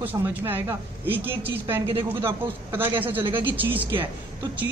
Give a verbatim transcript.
समझ में आएगा। एक एक चीज पहन के देखोगे तो आपको पता कैसे चलेगा कि चीज क्या है। तो चीज